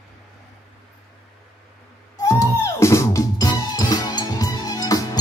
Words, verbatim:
(no speech)